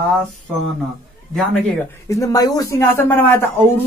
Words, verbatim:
आसन, ध्यान रखिएगा। इसने मयूर सिंहासन बनवाया था और